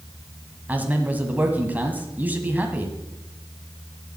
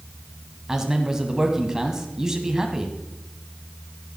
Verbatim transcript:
As members of the working class, you should be happy.